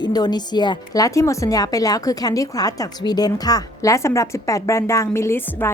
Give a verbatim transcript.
อินโดนีเซียและที่หมดสัญญาไปแล้วคือ Candy Crush จากสวีเดนค่ะและสำหรับสิบแปดแบรนด์ดังมีลิสต์